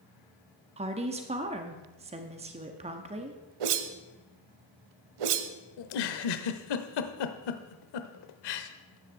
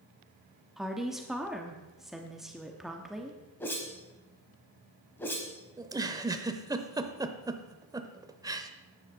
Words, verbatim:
Hardy's Farm, said Miss Hewitt promptly.